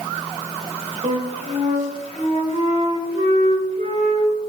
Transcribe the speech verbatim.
(no speech)